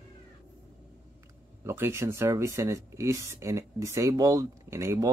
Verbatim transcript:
Location service is disabled, enabled.